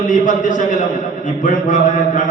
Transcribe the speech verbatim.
ഈ പദ്യശകലം ഇപ്പോഴും